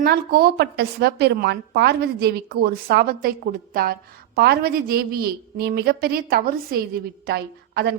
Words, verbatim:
இதனால் கோபப்பட்ட சிவபெருமான் பார்வதி தேவிக்கு ஒரு சாபத்தை கொடுத்தார். பார்வதி தேவியை, நீ மிகப்பெரிய தவறு செய்து விட்டாய். அதன்